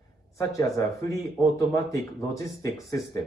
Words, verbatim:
such as a fully automatic logistic system.